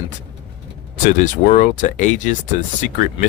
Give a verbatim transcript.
to this world, to ages, to secret mysteries.